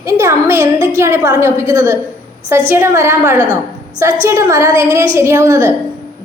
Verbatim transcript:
നിന്റെ അമ്മ എന്തൊക്കെയാണ് പറഞ്ഞൊപ്പിക്കുന്നത്? സച്ചിയേട്ടൻ വരാൻ പാടില്ലെന്നോ? സച്ചിയേട്ടൻ വരാതെ എങ്ങനെയാണ് ശരിയാവുന്നത്?